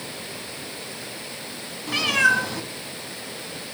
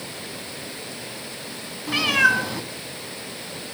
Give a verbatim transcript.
(no speech)